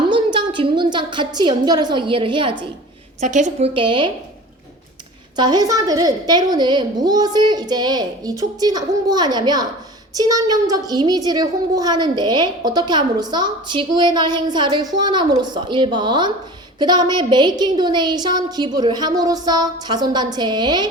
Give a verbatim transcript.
앞문장, 뒷문장 같이 연결해서 이해를 해야지. 자, 계속 볼게. 자, 회사들은 때로는 무엇을 이제 이 촉진, 홍보하냐면 친환경적 이미지를 홍보하는데 어떻게 함으로써? 지구의 날 행사를 후원함으로써 일 번. 그 다음에 메이킹 도네이션 기부를 함으로써 자선단체에